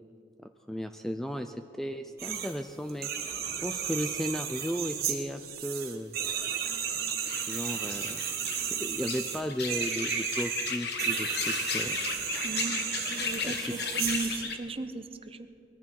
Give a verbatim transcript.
la première saison et c'était c'était intéressant, mais je pense que le scénario était un peu euh, genre euh, il n'y avait pas de, de, de plot twist ou de trucs. Euh, Il n'y avait pas de situation, c'est ce que je